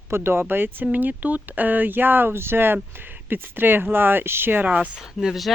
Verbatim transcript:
подобається мені тут. Я вже підстригла ще раз, невже